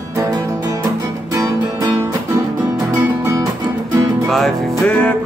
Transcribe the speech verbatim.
Vai viver